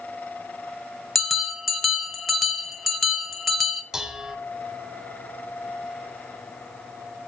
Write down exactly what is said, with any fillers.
(no speech)